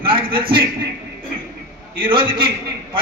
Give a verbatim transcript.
నాకు తెలిసి ఈ రోజుకి